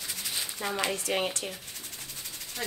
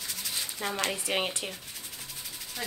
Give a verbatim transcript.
Now Maddie's doing it too.